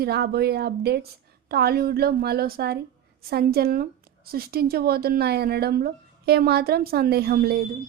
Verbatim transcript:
రాబోయే అప్డేట్స్ టాలీవుడ్లో మరోసారి సంచలనం సృష్టించబోతున్నాయనడంలో ఏమాత్రం సందేహం లేదు.